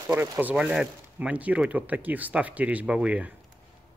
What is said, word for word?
который позволяет монтировать вот такие вставки резьбовые.